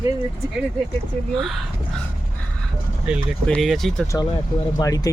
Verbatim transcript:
rail gate পেরিয়ে গেছি, তো চলো একেবারে বাড়িতে